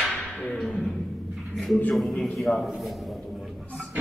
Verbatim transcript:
えー、非常に人気があるイベントだと思います。